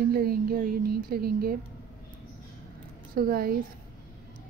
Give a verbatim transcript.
लगेंगे और यूनिक लगेंगे। So guys